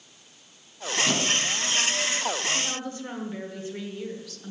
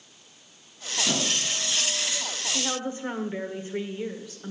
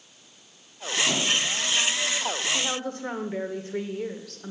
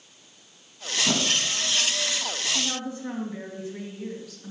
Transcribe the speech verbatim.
held the throne barely three years.